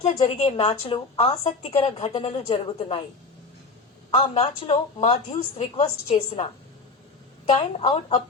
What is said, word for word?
జట్ల జరిగే మ్యాచ్లు ఆసక్తికర ఘటనలు జరుగుతున్నాయి. ఆ మ్యాచ్లో మాథ్యూస్ రిక్వెస్ట్ చేసిన టైమ్ అవుట్ అప్